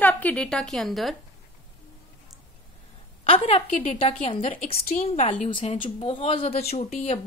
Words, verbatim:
तो आपके डेटा के अंदर अगर आपके डेटा के अंदर एक्सट्रीम वैल्यूज हैं जो बहुत ज्यादा छोटी या